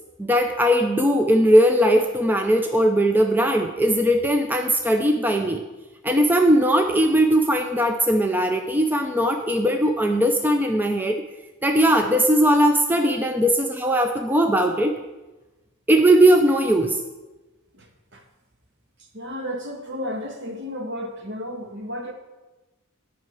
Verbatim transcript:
that I do in real life to manage or build a brand is written and studied by me. And if I'm not able to find that similarity, if I'm not able to understand in my head that, yeah, this is all I've studied and this is how I have to go about it, it will be of no use. Yeah, that's so true. I'm just thinking about, you know, what